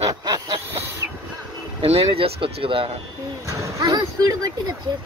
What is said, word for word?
నేనే చేసుకోవచ్చు కదా.